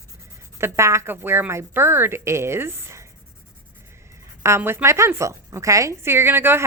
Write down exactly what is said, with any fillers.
the back of where my bird is um, with my pencil, okay? So you're gonna go ahead